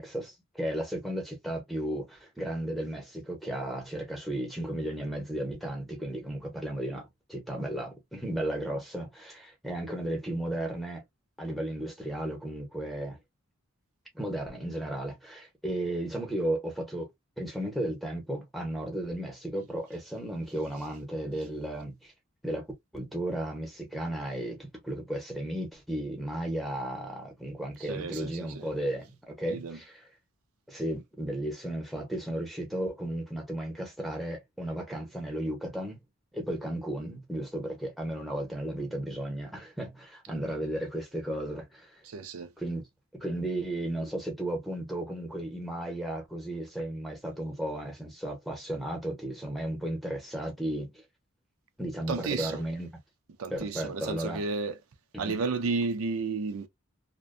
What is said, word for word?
Texas, che è la seconda città più grande del Messico, che ha circa sui cinque milioni e mezzo di abitanti, quindi comunque parliamo di una città bella, bella grossa, è anche una delle più moderne a livello industriale o comunque moderne in generale. E diciamo che io ho fatto principalmente del tempo a nord del Messico, però essendo anch'io un amante del- della cultura messicana e tutto quello che può essere miti, Maya, comunque anche Sì, sì, mitologia sì, un sì. po' de... ok? Idem. Sì, bellissimo, infatti sono riuscito comunque un attimo a incastrare una vacanza nello Yucatan e poi Cancun, giusto perché almeno una volta nella vita bisogna andare a vedere queste cose. Sì, sì. Quindi, quindi non so se tu appunto comunque i Maya così sei mai stato un po' nel senso appassionato, ti sono mai un po' interessati, diciamo Tantissimo, particolarmente. tantissimo, nel Perfetto, senso allora. che a Mhm. livello di, di-